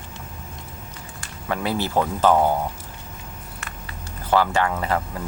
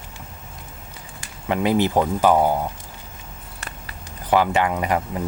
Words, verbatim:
มันไม่มีผลต่อความดังนะครับมัน